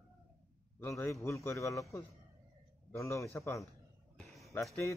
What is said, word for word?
ବନ୍ଧ ହେଇ ଭୁଲ କରିବା ଲୋକ ଦଣ୍ଡ ମିଶା ପାଆନ୍ତୁ। ଲାଷ୍ଟିଂ